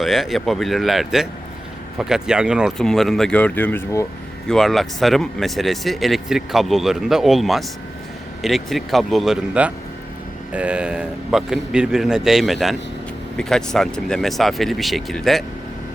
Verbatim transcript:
yapabilirlerdi. Fakat yangın hortumlarında gördüğümüz bu yuvarlak sarım meselesi elektrik kablolarında olmaz. Elektrik kablolarında e, bakın birbirine değmeden birkaç santimde mesafeli bir şekilde